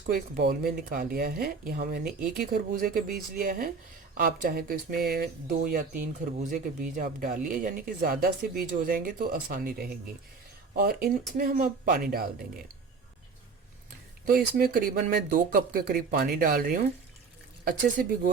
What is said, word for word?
इसको एक बाउल में निकाल लिया है। यहाँ मैंने एक ही खरबूजे के बीज लिया है, आप चाहें तो इसमें दो या तीन खरबूजे के बीज आप डालिए, यानी कि ज़्यादा से बीज हो जाएंगे तो आसानी रहेगी। और इनमें हम अब पानी डाल देंगे। तो इसमें करीबन मैं दो कप के करीब पानी डाल रही हूँ। अच्छे से भिगो